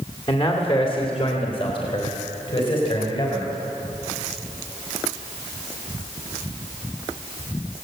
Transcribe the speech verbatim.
And now the Pharisees joined themselves to her, to assist her in endeavor.